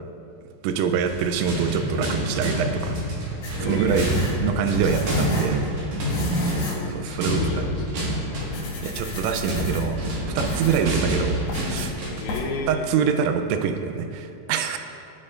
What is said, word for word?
部長がやってる仕事をちょっと楽にしてあげたいとか、そのぐらいの感じではやってたんで、それをいやちょっと出してみたけどふたつぐらい売れたけどふたつ売れたらろっぴゃくえんだよね